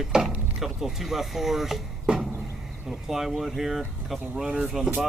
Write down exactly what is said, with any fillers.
A couple little two by fours, little plywood here, a couple runners on the bottom.